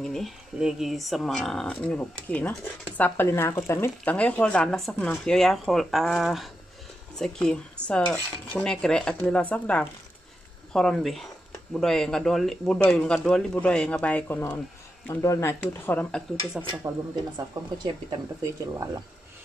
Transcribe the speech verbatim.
ini léegi sama ñunu kii na sàppali naa ko tamit dangay xool daal ndax saf na yow yaay xool sa kii sa ku nekk rek ak li la saf daal xorom bi bu doyee nga dolli bu doyul nga dolli bu doyee nga bàyyi ko noonu man dool naa tuuti xorom ak tuuti saf safal ba mu gën a saf comme que ceeb bi tamit dafay jël wàllam